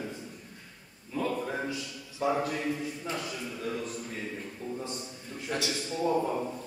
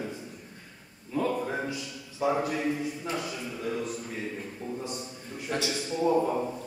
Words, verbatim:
No wręcz bardziej niż w naszym rozumieniu. U nas w dusie jest połowa.